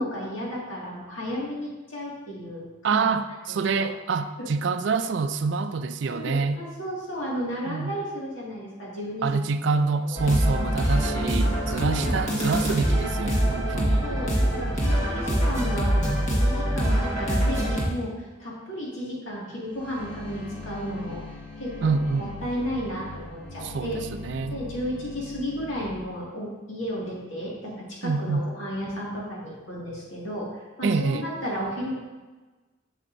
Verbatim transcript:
とか嫌だから早めに行っちゃうっていう感じああ、なんですよ。それ、あ、時間ずらすのスマートですようん、あ、ね。そうそう、あの、並んだりうん。するじゃないですか、12あれ時時とか。間の、そうそう、無駄だし、ずらした、ずらすべきですよね、本当に。そう、だからいちじかんもあいちじかん働いて、もうたっぷりいちじかん昼ご飯のために使うのも結うんう構もったん。いないなと思っちゃっそうですて、で、ね。じゅういちじ過ぎぐらいにもうお家を出て、だからうんう近くのごん。飯屋さんとかに行くんですけど、まええ、あそうなっええ。たらお昼